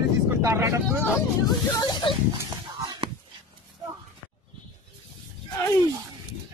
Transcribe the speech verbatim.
తీసుకుంటారా డబ్బు?